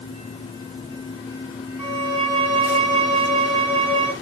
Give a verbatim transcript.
(no speech)